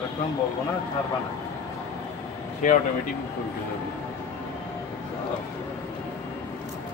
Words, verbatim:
একদম বলবো না, ছাড়বা না, সে অটোমেটিক চলতে যাবে।